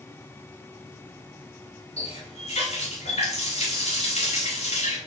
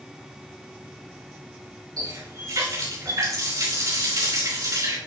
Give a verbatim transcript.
(no speech)